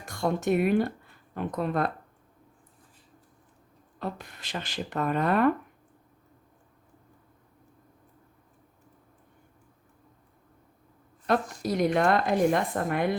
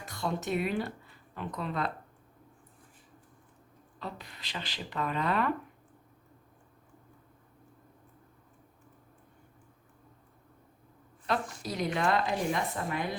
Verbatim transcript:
trente et un. Donc on va hop, chercher par là. Hop, il est là, elle est là, Samael.